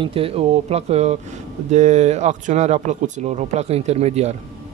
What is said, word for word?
O placă de acționare a plăcuților, o placă intermediară.